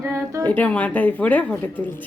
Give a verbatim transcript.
এটা মাথায় পরে ফটো তুলছে।